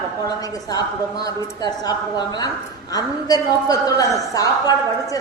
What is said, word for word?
குழந்தைங்க சாப்பிடுமா, வீட்டுக்கார் சாப்பிடுவாங்களாம், அந்த நோக்கத்தோடு அந்த சாப்பாடு வடிச்ச